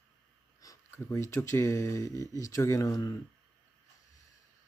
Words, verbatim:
그리고 이쪽 지 이쪽에는